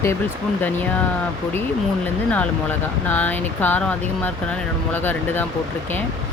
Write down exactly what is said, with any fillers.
Table spoon தனியா பொடி, மூணுலேருந்து நாலு மிளகா. நான் இன்றைக்கி காரம் அதிகமாக இருக்கிறனால என்னோடய மிளகா ரெண்டு தான் போட்டிருக்கேன்.